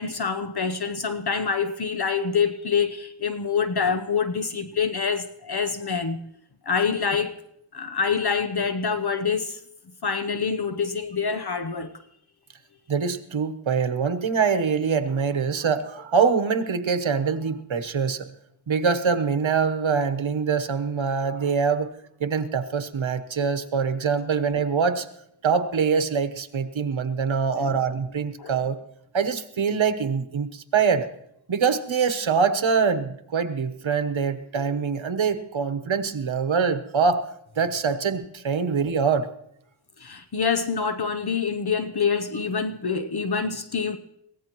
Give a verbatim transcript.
sound passion. Sometimes I feel I they play a more di- more discipline as as men. I like I like that the world is finally noticing their hard work. That is true, Payal. One thing I really admire is uh, how women crickets handle the pressures because the men have uh, handling the some uh, they have getting toughest matches. For example, when I watch top players like Smriti Mandana or Arnpreet Kaur, I just feel like in, inspired because their shots are quite different, their timing and their confidence level. Wow, that's such a train very hard. Yes, not only Indian players, even even team